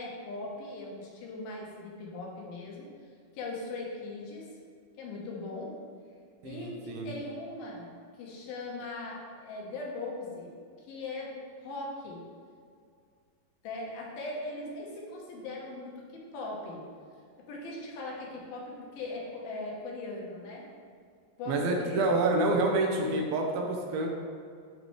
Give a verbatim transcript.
É pop, é um estilo mais hip hop mesmo, que é o Stray Kids, que é muito bom. Sim, e sim. Tem uma que chama é, The Rose, que é rock. Até, até eles nem se consideram muito K-pop. Por que a gente fala que é K-pop? Porque é, é coreano, né? Pop Mas é que da hora, não, realmente o K-pop tá buscando